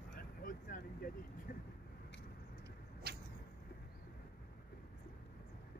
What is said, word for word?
Hold sound and get it.